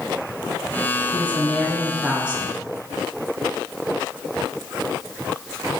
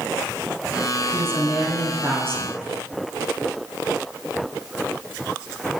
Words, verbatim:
He is a man in a thousand.